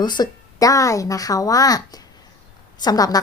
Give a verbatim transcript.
รู้สึกได้นะคะว่าสำหรับนัก